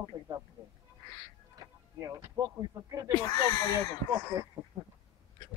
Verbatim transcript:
Nie, spokój, z odkrytym okiem pojedę, spokój.